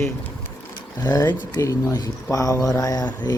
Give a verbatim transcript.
હજ કરી નો પાવર આયા છે.